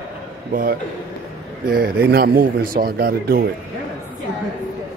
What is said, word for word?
But yeah, they not moving, so I got to do it.